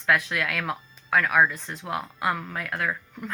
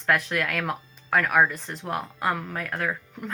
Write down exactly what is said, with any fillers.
especially I am an artist as well. Um, my other